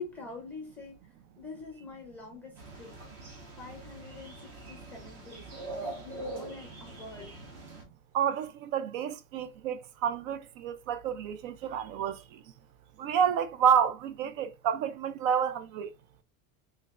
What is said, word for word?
proudly say, "This is my longest streak, five hundred sixty-seven days, more than a word." Honestly, the day streak hits one hundred feels like a relationship anniversary. We are like, wow, we did it. Commitment level one hundred.